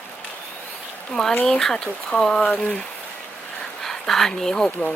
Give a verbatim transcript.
มานี่ค่ะทุกคนตอนนี้หกโมง